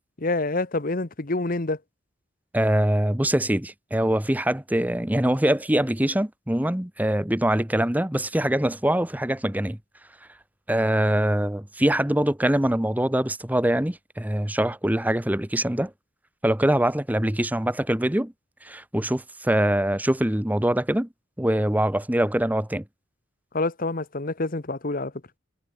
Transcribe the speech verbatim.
ياه، طب ايه ده، انت بتجيبه منين ده؟ آه بص يا سيدي، هو في حد يعني، هو في في ابلكيشن عموما آه بيبقى عليه الكلام ده، بس في حاجات مدفوعه وفي حاجات مجانيه. آه في حد برضه اتكلم عن الموضوع ده باستفاضه يعني، آه شرح كل حاجه في الابلكيشن ده. فلو كده هبعت لك الابلكيشن، هبعت لك الفيديو، وشوف آه شوف الموضوع ده كده، و- وعرفني لو كده نقعد تاني. خلاص تمام، هستناك، لازم تبعتولي على فكرة.